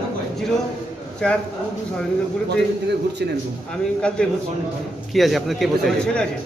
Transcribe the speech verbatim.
Zero চার ঘুরছেন এরকম আমি কাল থেকে ঘুরছি। কি আছে আপনার কে বলতে ছেলে আছে?